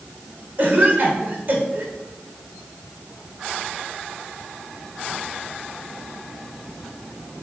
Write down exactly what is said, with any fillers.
(no speech)